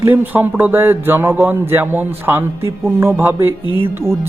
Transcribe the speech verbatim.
মুসলিম সম্প্রদায়ের জনগণ যেমন শান্তিপূর্ণভাবে ঈদ উদযাপন